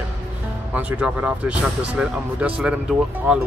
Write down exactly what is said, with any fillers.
Once we drop it off, they shut this lid. I'm just let them do it all the way.